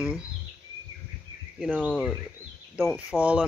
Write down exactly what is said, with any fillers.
you know, don't fall on